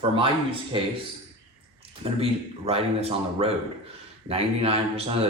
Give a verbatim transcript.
For my use case, I'm gonna be riding this on the road. ninety-nine percent of the